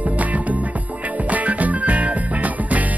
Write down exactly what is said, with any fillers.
(no speech)